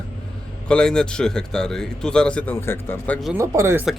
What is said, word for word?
kolejne trzy hektary i tu zaraz jeden hektar, także no parę jest takich